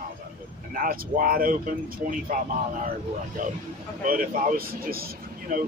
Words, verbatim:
miles out of it. And now it's wide open, twenty-five mile an hour everywhere I go. Okay. But if I was to just, you know,